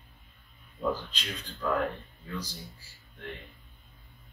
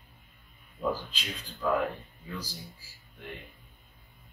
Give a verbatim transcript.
was achieved by using the